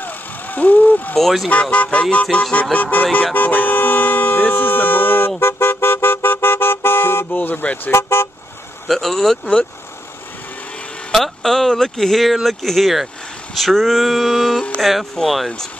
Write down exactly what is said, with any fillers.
Ooh, boys and girls, pay attention. Look what they got for you. This is the bull. Two of the bulls are bred to. Look, look, look. Uh-oh, looky here, looky here. True F ones.